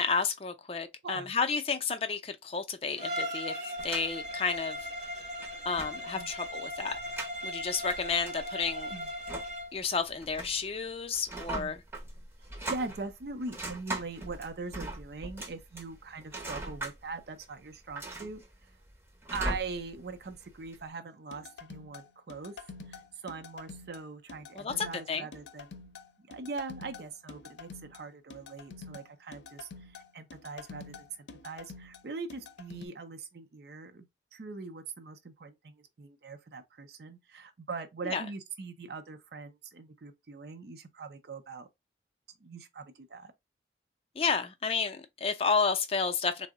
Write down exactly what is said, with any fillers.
Ask real quick, um, Oh. how do you think somebody could cultivate empathy if they kind of um, have trouble with that? Would you just recommend that putting Mm. yourself in their shoes, or Yeah, definitely emulate what others are doing if you kind of struggle with that. That's not your strong suit. I when it comes to grief, I haven't lost anyone close, so I'm more so trying to well, that's a good empathize thing. rather than yeah, yeah, I guess so, but it makes it harder to relate. So like I kind of just empathize rather than sympathize. Really just be a listening ear. Truly what's the most important thing is being there for that person. But whatever Yeah, you see the other friends in the group doing, you should probably go about you should probably do that. yeah. I mean, if all else fails, definitely